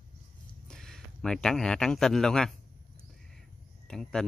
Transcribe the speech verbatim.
Mày trắng hả? Trắng tinh luôn ha. Trắng tinh.